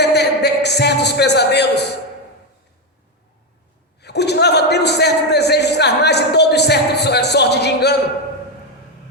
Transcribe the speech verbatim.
ter, ter certos pesadelos, continuava tendo certos desejos carnais e toda certa sorte de engano.